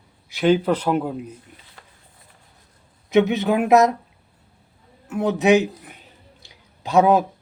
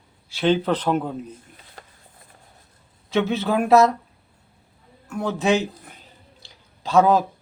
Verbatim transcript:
সেই প্রসঙ্গ নিয়ে। চব্বিশ ঘন্টার মধ্যেই ভারত